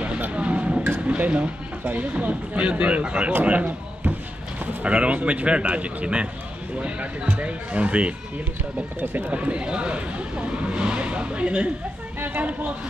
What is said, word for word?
Não tem não. Saiu. Meu Deus. Agora, agora, agora vamos comer de verdade aqui, né? Vamos ver. Boca só feita pra comer. É, a carne falou